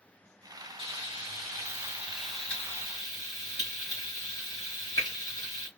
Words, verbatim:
(no speech)